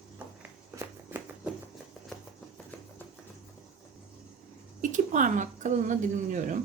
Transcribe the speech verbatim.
İki parmak kalınlığına dilimliyorum.